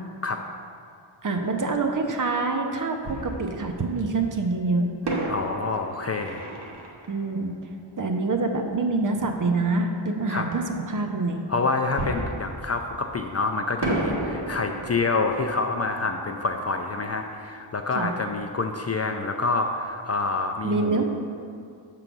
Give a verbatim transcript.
ครับอ่ามันจะอารมณ์คล้ายๆข้าวคลุกกะปิค่ะที่มีเครื่องเคียงเยอะๆอ๋อโอเคอืมแต่อันนี้ก็จะแบบไม่มีเนื้อสัตว์เลยนะเป็นอาหารเพื่อสุขภาพเลยเพราะว่าถ้าเป็นอย่างข้าวคลุกกะปิเนาะมันก็จะมีไข่เจียวที่เขามาหั่นเป็นฝอยๆใช่ไหมฮะแล้วก็อาจจะมีกุนเชียงแล้วก็มี